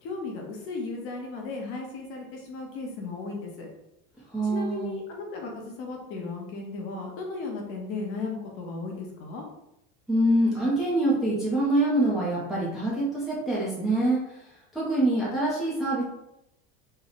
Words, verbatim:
興味が薄いユーザーにまで配信されてしまうケースも多いんです。ちなみはあ。にあなたが携わっている案件ではどのような点で悩むことが多いですか？うーん、案件によって一番悩むのはやっぱりターゲット設定ですね。特に新しいサービス